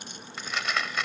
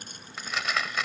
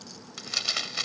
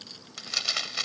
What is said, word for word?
(no speech)